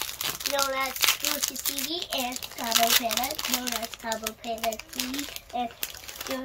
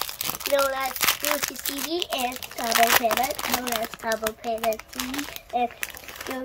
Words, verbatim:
No less Lucy T V and Tabo Planet. No less Tabo Planet T V and